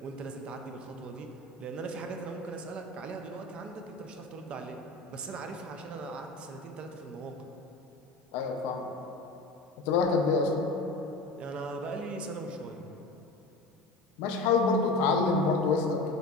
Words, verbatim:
وانت لازم تعدي بالخطوه دي، لان انا في حاجات انا ممكن اسالك عليها دلوقتي عندك انت مش هتعرف ترد عليها، بس انا عارفها عشان انا قعدت سنتين ثلاثه في المواقع. ايوه فاهم. انت بقالك قد ايه اصلا؟ انا بقالي سنه وشويه. ماشي، حاول برضه تتعلم برضه واسال.